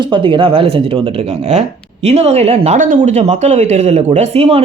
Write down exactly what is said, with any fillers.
பார்த்தீங்கன்னா வேலை செஞ்சுட்டு வந்துட்டு இருக்காங்க. இந்த வகையில் நடந்து முடிஞ்ச மக்களவை தேர்தலில் கூட சீமான்